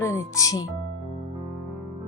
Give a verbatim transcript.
করে নিচ্ছি।